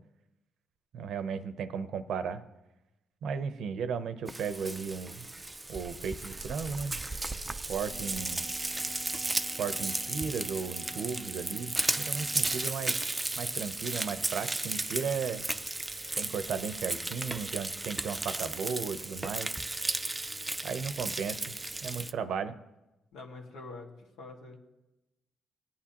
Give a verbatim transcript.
Não, realmente não tem como comparar. Mas enfim, geralmente eu pego ali um, o peito de frango, né? Corto em, corto em tiras ou em cubos ali. Geralmente em cubos é mais, mais tranquilo, é mais prático. Em tira é, tem que cortar bem certinho, tem, tem que ter uma faca boa e tudo mais. Aí não compensa, é muito trabalho. Dá mais trabalho, de fato.